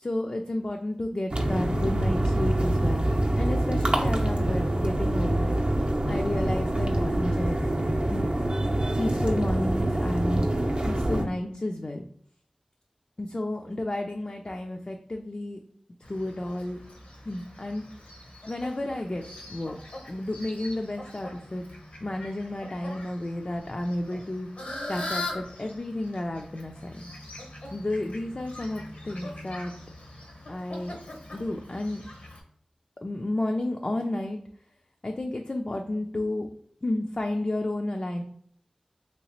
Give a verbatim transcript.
So it's important to get that good night's sleep as well. And especially as I'm get- getting older, I realize the importance of um, peaceful mornings and peaceful nights as well. And so dividing my time effectively through it all, and whenever I get work, do, making the best out of it, managing my time in a way that I'm able to catch up with everything that I've been assigned. The, these are some of the things that I do. And um, morning or night, I think it's important to find your own align